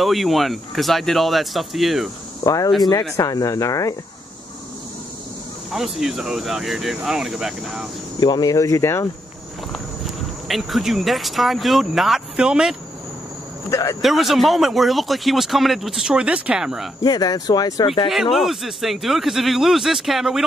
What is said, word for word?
I owe you one, because I did all that stuff to you. Well, I owe That's you next time then, alright? I'm just gonna use the hose out here, dude. I don't want to go back in the house. You want me to hose you down? And could you next time, dude, not film it? There was a moment where it looked like he was coming to destroy this camera. Yeah, that's why I started backing off. We can't lose this thing, dude, because if you lose this camera, we don't